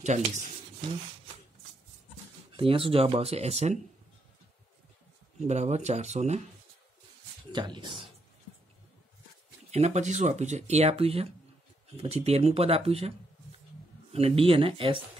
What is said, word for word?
चालीस। तो यहाँ से जवाब આવશે एस एन बराबर चार सौ ने चालीस। एना पछी शुं आप्युं छे? ए आप्युं छे, पछी तेरमું पद आप्युं छे અને डी અને एस